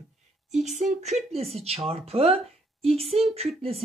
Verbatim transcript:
X'in kütlesi çarpı X'in kütlesi